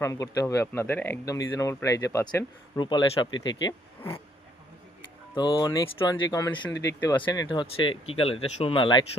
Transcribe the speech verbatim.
Confirm করতে হবে আপনাদের। একদম রিজনেবল প্রাইসে পাচ্ছেন রূপালয় শপটি থেকে। তো নেক্সট ওয়ান যে কম্বিনেশনটি দেখতে পাচ্ছেন এটা হচ্ছে কি কালার, এটা সুরমা, লাইট